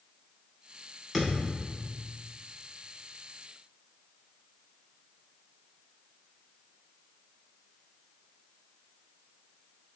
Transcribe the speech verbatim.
(no speech)